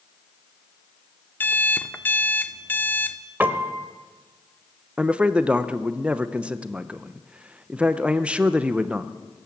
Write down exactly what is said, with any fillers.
I'm afraid the doctor would never consent to my going. In fact, I am sure that he would not.